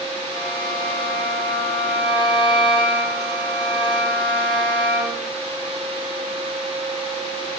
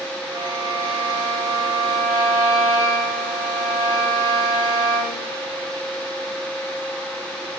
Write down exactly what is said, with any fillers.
(no speech)